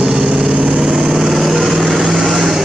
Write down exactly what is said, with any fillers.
(no speech)